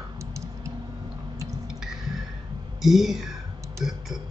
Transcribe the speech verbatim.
И